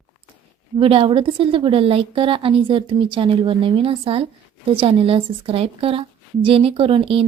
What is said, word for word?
video आवडत असेल तर व्हिडिओ लाईक करा आणि जर तुम्ही चॅनलवर नवीन असाल तर चॅनलला सबस्क्राइब करा जेणेकरून